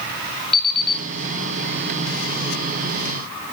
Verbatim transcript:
(no speech)